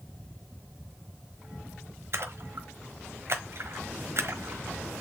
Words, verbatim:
(no speech)